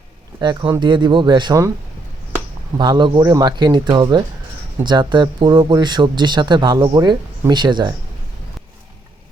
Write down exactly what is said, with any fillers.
এখন দিয়ে দিব বেসন, ভালো করে মাখিয়ে নিতে হবে যাতে পুরোপুরি সবজির সাথে ভালো করে মিশে যায়।